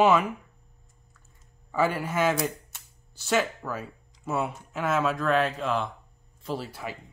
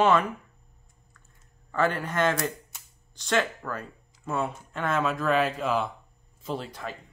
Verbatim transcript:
One, I didn't have it set right. Well, and I have my drag uh, fully tightened.